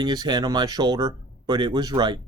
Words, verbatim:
his hand on my shoulder, but it was right.